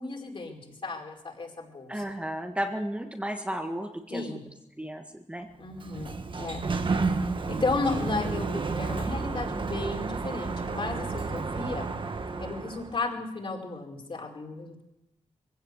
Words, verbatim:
Unhas e dentes, sabe, essa essa bolsa. Aham, davam muito mais valor do que as Sim. outras crianças, né. Uhum, é. Então na na eu vejo uma realidade bem diferente, mas assim, o que eu via era o resultado no final do ano, sabe, o